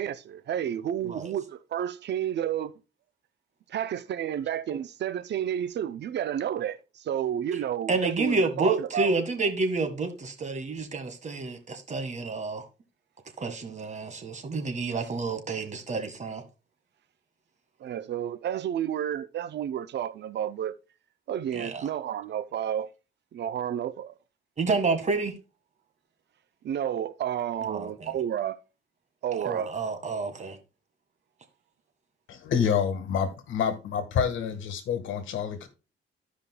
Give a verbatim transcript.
answer. Hey, who who was the first king of Pakistan back in seventeen eighty-two? You got to know that. So, you know. And they give you a book, too. I think they give you a book to study. You just got to study, study it all, the questions and answers. I think they give you like a little thing to study from. Yeah, so that's what we were, that's what we were talking about. But, again, yeah. no harm, no foul. No harm, no foul. You talking about Pretty? No, um, oh, okay. Aura. Aura. Oh, oh, okay. Yo, my my my president just spoke on Charlie